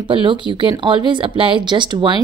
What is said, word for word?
simple look. You can always apply just one